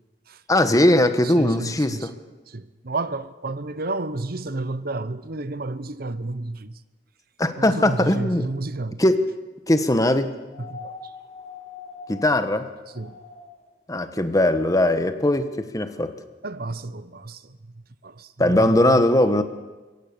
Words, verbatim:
Ah sì, anche tu, Sì, sì, sì, musicista. sì, sì. Una volta quando mi chiamavo musicista mi arrabbiavo, ho detto vedi chiamare musicante, non musicista. Non sono musicista, sono musicante. Che, che suonavi? Antipatico. Chitarra? Sì. Ah, che bello, dai. E poi che fine ha fatto? E basta, poi basta. Basta. L'hai Non mi abbandonato proprio?